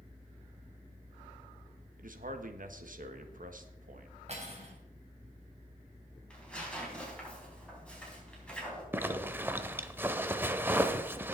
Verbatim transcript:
It is hardly necessary to press the point.